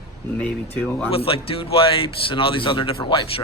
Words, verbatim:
Maybe two. With like dude wipes and all these other different wipes, right?